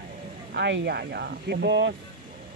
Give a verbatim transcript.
Ay ya ya. Si Boss